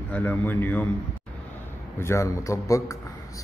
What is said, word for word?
ألمنيوم وجال مطبق.